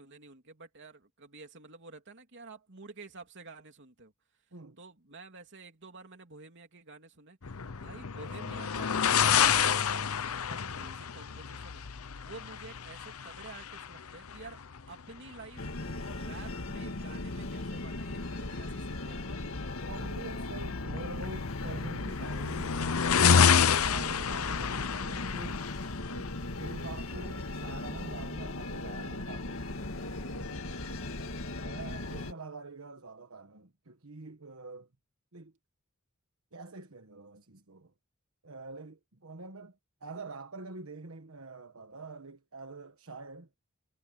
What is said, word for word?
सुने नहीं उनके, बट यार कभी ऐसे मतलब वो रहता है ना कि यार आप मूड के हिसाब से गाने सुनते हो, हम्म। तो मैं वैसे एक दो बार मैंने बोहेमिया के गाने सुने भाई। बोहेमिया वो मुझे एक ऐसे तगड़े आर्टिस्ट लगते हैं कि यार अपनी लाइफ और रैप में गाने में कैसे कलाकारी का ज्यादा फैन हूँ, क्योंकि लाइक कैसे एक्सप्लेन करूँ इस चीज को, लाइक उन्हें मैं एज अ रैपर कभी देख नहीं पाता, लाइक एज अ शायर